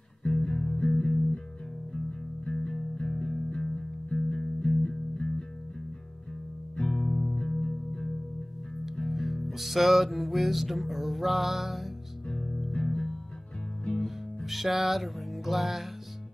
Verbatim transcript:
Will sudden wisdom arise with shattering glass?